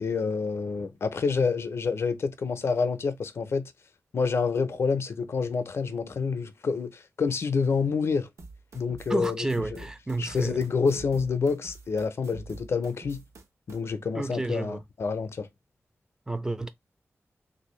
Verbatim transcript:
Et euh, après, j'a- j'a- j'avais peut-être commencé à ralentir parce qu'en fait, moi j'ai un vrai problème, c'est que quand je m'entraîne, je m'entraîne co- comme si je devais en mourir. Donc, euh, Ok, donc ouais. je, Donc je faisais des c'est... grosses séances de boxe et à la fin, bah, j'étais totalement cuit. Donc j'ai commencé Ok, un peu je à vois. à ralentir. Un peu